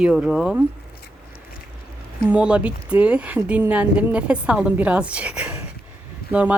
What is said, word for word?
diyorum. Mola bitti. Dinlendim. Nefes aldım birazcık. Normal